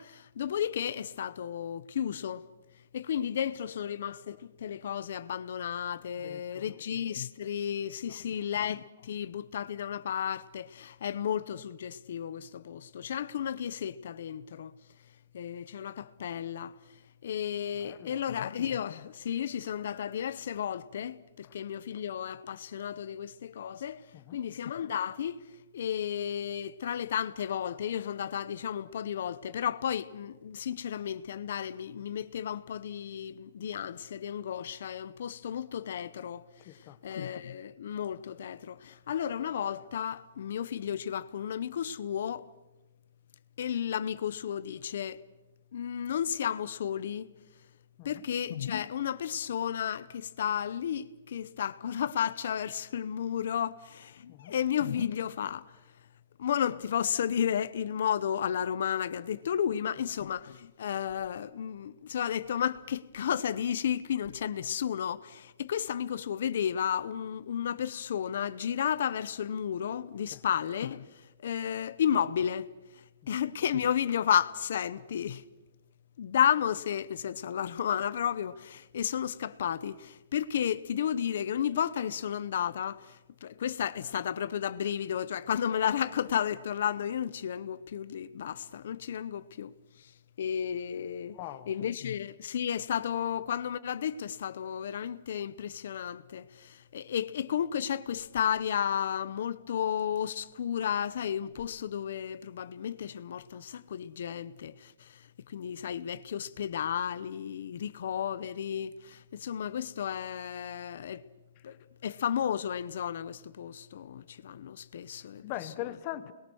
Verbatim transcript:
Dopodiché è stato chiuso e quindi dentro sono rimaste tutte le cose abbandonate, registri, sì sì, letti buttati da una parte. È molto suggestivo questo posto. C'è anche una chiesetta dentro, eh, c'è una cappella. E, e Bello, allora io, bello. sì, io ci sono andata diverse volte perché mio figlio è appassionato di queste cose, Ah, quindi siamo andati e tra le tante volte, io sono andata diciamo un po' di volte, però poi mh, sinceramente andare mi, mi metteva un po' di, di ansia, di angoscia, è un posto molto tetro, Ci sta. eh, molto tetro. Allora una volta mio figlio ci va con un amico suo e l'amico suo dice: "Mm, non siamo soli Ah, perché c'è una persona che sta lì, che sta con la faccia verso il muro". E mio figlio fa, mo non ti posso dire il modo alla romana che ha detto lui, ma insomma, eh, mh, insomma, ha detto: "Ma che cosa dici? Qui non c'è nessuno". E questo amico suo vedeva un- una persona girata verso il muro di Ok. spalle, eh, immobile. E anche mio figlio fa: "Senti, damose", nel senso alla romana proprio, e sono scappati. Perché ti devo dire che ogni volta che sono andata, questa è stata proprio da brivido, cioè quando me l'ha raccontato ho detto: "Orlando, io non ci vengo più lì, basta, non ci vengo più". E, e Wow. invece sì, è stato, quando me l'ha detto è stato veramente impressionante. E, e- e comunque c'è quest'aria molto oscura, sai, un posto dove probabilmente c'è morta un sacco di gente. E quindi, sai, vecchi ospedali, ricoveri, insomma, questo è, è- è famoso, è in zona questo posto, ci vanno spesso le Beh, persone. interessante